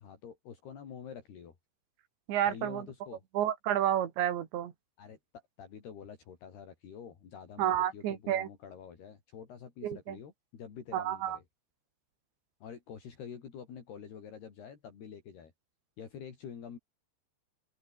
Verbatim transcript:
हाँ तो उसको ना मुंह में रख लियो। यार पर खाइयो वो मत तो उसको। बहुत बहुत कड़वा होता है वो तो। अरे त, तभी तो बोला छोटा सा रखियो। ज्यादा मत हाँ रखियो कि ठीक है। पूरा मुंह कड़वा हो जाए, छोटा सा पीस ठीक रख है। लियो जब भी हाँ तेरा मन हाँ। करे। और कोशिश करियो कि तू अपने कॉलेज वगैरह जब जाए तब भी लेके जाए, या फिर एक च्युइंगम।